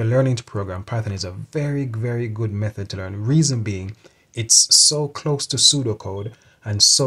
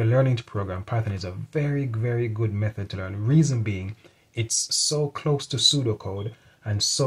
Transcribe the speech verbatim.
learning to program, Python is a very, very good method to learn. Reason being, it's so close to pseudocode and so